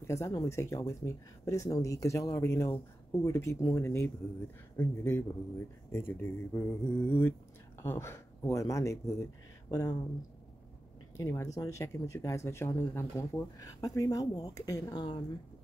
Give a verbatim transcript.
because I normally take y'all with me, but it's no need because y'all already know who are the people in the neighborhood, in your neighborhood, in your neighborhood, um, or in my neighborhood. But um, anyway, I just wanted to check in with you guys, let y'all know that I'm going for my three mile walk, and um,